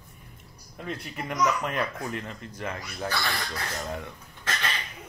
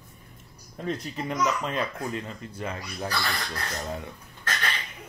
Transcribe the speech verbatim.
Kan dia chicken nam dak maya kuli na pizza lagi lagi spesial.